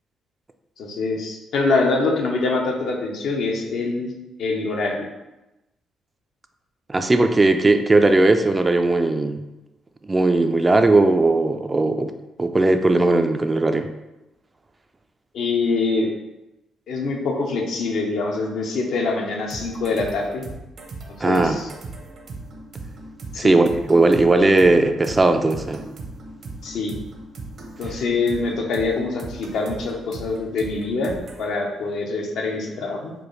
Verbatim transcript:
Entonces, pero la verdad lo que no me llama tanto la atención es el, el horario. Ah, sí, porque ¿qué, qué horario es? ¿Es un horario muy, muy, muy largo o, o- o cuál es el problema con el, con el horario? Y es muy poco flexible, digamos, es de siete de la mañana a cinco de la tarde. Ah, Entonces, sí, igual, igual, igual es pesado entonces. sí. Entonces me tocaría como sacrificar muchas cosas de mi vida para poder estar en ese trabajo.